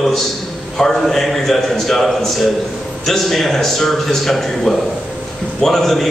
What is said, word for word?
Those hardened, angry veterans got up and said, "This man has served his country well." One of them